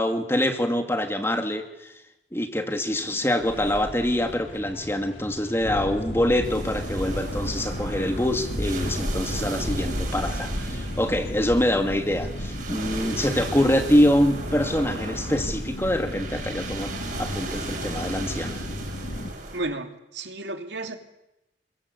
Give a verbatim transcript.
un teléfono para llamarle y que preciso se agota la batería, pero que la anciana entonces le da un boleto para que vuelva entonces a coger el bus e irse entonces a la siguiente parada. Ok, eso me da una idea. ¿Se te ocurre a ti o un personaje en específico? De repente acá ya tomo apuntes del tema de la anciana. Bueno, si lo que quieres